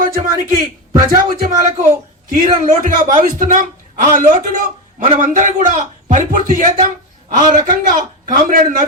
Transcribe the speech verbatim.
ఉద్యమానికి ప్రజా ఉద్యమాలకు తీరని లోటుగా భావిస్తున్నాం. ఆ లోటును మనం అందరం కూడా పరిపూర్తి చేద్దాం. ఆ రకంగా కామ్రేడ్